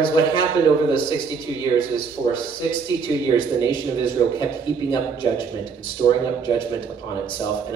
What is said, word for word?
What happened over those sixty-two years is for sixty-two years the nation of Israel kept heaping up judgment and storing up judgment upon itself. And